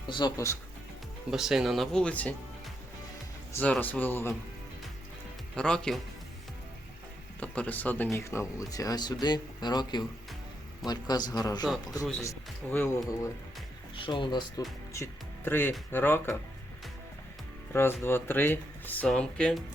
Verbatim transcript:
запуск басейну на вулиці. Зараз виловимо раків та пересадимо їх на вулиці, а сюди раків малька з гаражу. Так, друзі, виловили. Що у нас тут? Три рака. Раз, два, три. Самки.